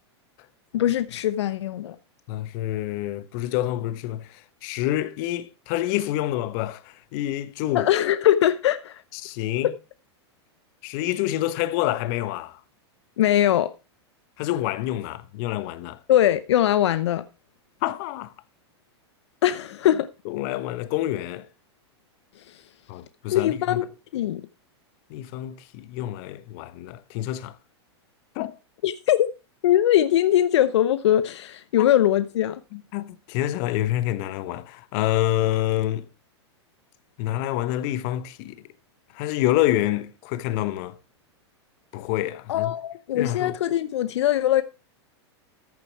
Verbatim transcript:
不是吃饭用的，那是不是交通？不是吃饭？十一，它是衣服用的吗？不，衣住行，十一住行都猜过了，还没有啊？没有，它是玩用的啊用来玩的，对，用来玩的，哈哈，用来玩的公园。哦，不是啊，立方立方体，立方体用来玩的停车场。你自己听听这合不合，有没有逻辑啊？停车场有些人可以拿来玩，嗯、拿来玩的立方体，它是游乐园会看到的吗？不会啊，哦，有些特定主题的游乐